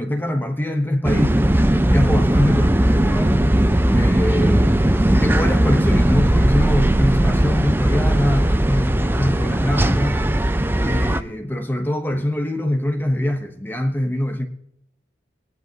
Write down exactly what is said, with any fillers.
biblioteca repartida en tres países. Viajo bastante por eh, tengo varias colecciones, ¿no? Colecciono ilustración victoriana, eh, pero sobre todo colecciono libros de crónicas de viajes de antes de mil novecientos.